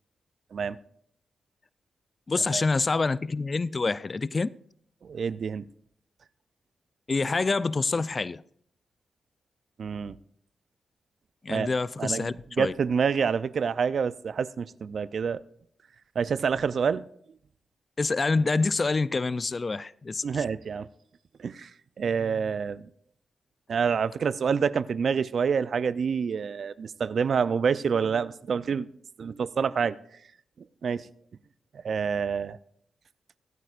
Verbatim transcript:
تمام. بص عشان انا صعب، انا اديك هنت واحد، اديك هنت. ادي هنت. هي حاجه بتوصلها في حاجه. امم يعني ده فكره انا سهله جت في شويه. دماغي على فكره حاجه، بس حاسس مش تبقى كده. مش هسأل اخر سؤال. اسال، انا اديك سؤالين كمان مش سؤال واحد، اسال. ماشي يا عم. آه، أنا على فكره السؤال ده كان في دماغي شويه. الحاجه دي آه، بنستخدمها مباشر ولا لا؟ بس انت قلت لي بتوصلها في حاجه. ماشي. آه،